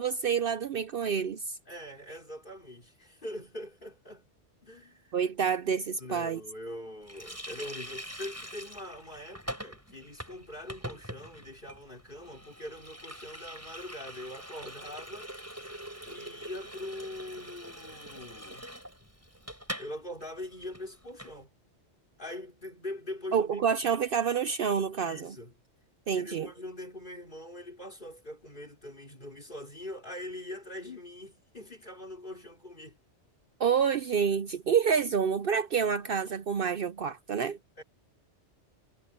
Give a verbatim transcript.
você ir lá dormir com eles. É, exatamente. Coitado desses Não, pais. eu. Era horrível. Teve, teve uma, uma época que eles compraram o colchão e deixavam na cama porque era o meu colchão da madrugada. Eu acordava e ia pro. Eu acordava e ia pra esse colchão. Aí de- de- depois O, de um o tempo. colchão ficava no chão, no caso. Isso. E Entendi. depois de um tempo, meu irmão, ele passou a ficar com medo também de dormir sozinho. Aí ele ia atrás de mim e ficava no colchão comigo. Ô, gente, em resumo, pra que uma casa com mais de um quarto, né?